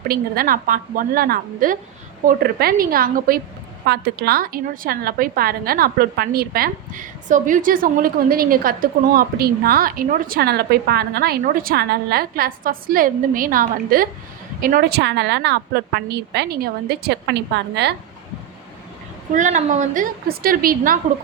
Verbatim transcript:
அப்படிங்கிறத நான் பார்ட் ஒன்னில் நான் வந்து போட்டிருப்பேன். நீங்கள் அங்கே போய் பார்த்துக்கலாம். என்னோடய சேனலில் போய் பாருங்கள், நான் அப்லோட் பண்ணியிருப்பேன். ஸோ ஃபியூச்சர்ஸ் உங்களுக்கு வந்து நீங்கள் கற்றுக்கணும் அப்படின்னா என்னோடய சேனலில் போய் பாருங்கள். நான் என்னோடய சேனலில் கிளாஸ் ஃபஸ்ட்டில் இருந்துமே நான் வந்து என்னோடய சேனலில் நான் அப்லோட் பண்ணியிருப்பேன். நீங்கள் வந்து செக் பண்ணி பாருங்கள். ஃபுல்லாக நம்ம வந்து கிறிஸ்டல் பீட் தான் கொடுக்கணும்.